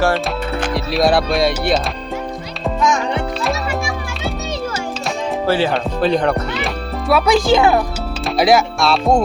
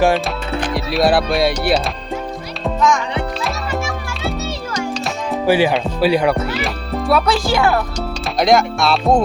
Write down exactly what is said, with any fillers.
એટલી વાર આ ભાઈ આવી ગયા ઓલી હાડો ઓલી હાડો ખાઈ જાય તો પૈસા અરે આપો